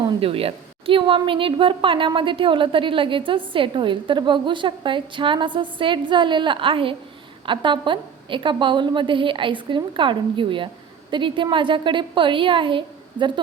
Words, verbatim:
होऊन देऊयात, किंवा मिनिटभर पाण्यामध्ये ठेवलं तरी लगेचच सेट होईल. तर बघू शकताय छान असं सेट झालेलं आहे. आता आपण एका बाउलमध्ये हे आईस्क्रीम काढून घेऊया. तर इथे माझ्याकडे पळी आहे. जर